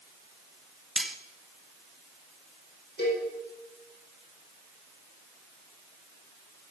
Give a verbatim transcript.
(no speech)